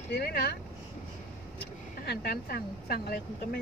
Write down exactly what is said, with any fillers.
ดีไหมนะอาหารตามสั่งสั่งอะไรคุณก็ไม่